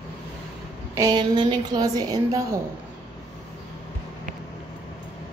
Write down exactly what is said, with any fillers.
and linen closet in the hole.